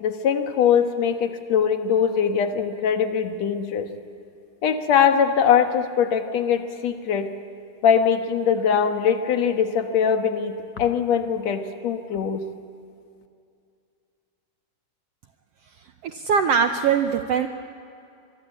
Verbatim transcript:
The sinkholes make exploring those areas incredibly dangerous. It's as if the earth is protecting its secret by making the ground literally disappear beneath anyone who gets too close. It's a natural defense